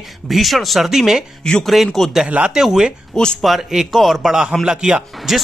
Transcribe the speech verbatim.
भीषण सर्दी में यूक्रेन को दहलाते हुए उस पर एक और बड़ा हमला किया, जिस